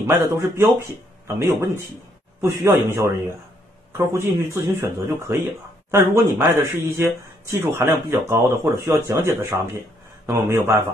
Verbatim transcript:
你卖的都是标品啊，没有问题，不需要营销人员，客户进去自行选择就可以了。但如果你卖的是一些技术含量比较高的或者需要讲解的商品，那么没有办法。